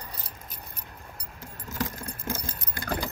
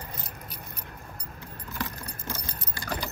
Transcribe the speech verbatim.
(no speech)